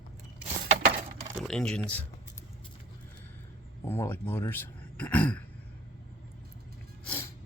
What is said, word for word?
little engines, or more like motors.